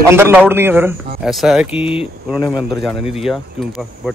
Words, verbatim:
अंदर लाउड नहीं है। फिर ऐसा है कि उन्होंने हमें अंदर जाने नहीं दिया क्यों, बट